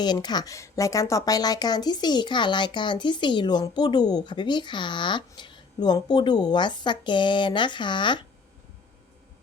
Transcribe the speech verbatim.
นค่ะรายการต่อไปรายการที่สี่ค่ะรายการที่สี่หลวงปู่ดูค่ะพี่ๆค่ะหลวงปู่ดูวัดสแกนะคะ